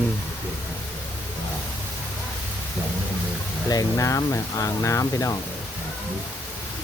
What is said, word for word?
แหล่งน้ำอ่างน้ำพี่น้อง